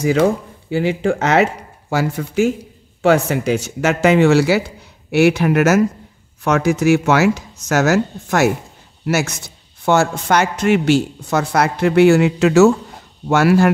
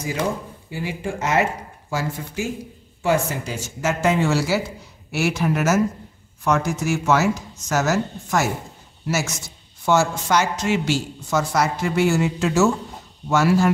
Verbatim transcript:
zero, you need to add one hundred fifty percentage. That time you will get eight hundred forty-three point seven five. Next, for factory B, for factory B you need to do one hundred